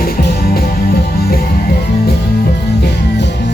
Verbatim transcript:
(no speech)